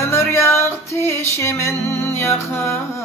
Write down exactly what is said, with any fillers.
Ömür yaktı şimin yakar.